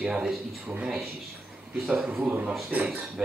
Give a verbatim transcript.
Ja, dit is iets voor meisjes. Is dat gevoel er nog steeds?